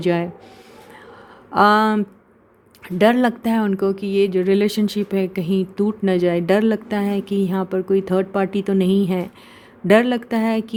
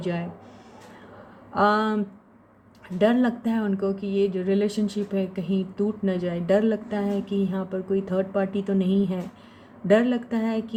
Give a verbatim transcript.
जाए। आ, डर लगता है उनको कि ये जो रिलेशनशिप है कहीं टूट ना जाए, डर लगता है कि यहाँ पर कोई थर्ड पार्टी तो नहीं है, डर लगता है कि